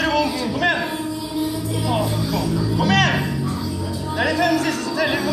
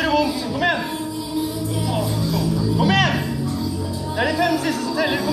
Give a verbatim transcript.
Kom igjen! Det er de fem siste som teller.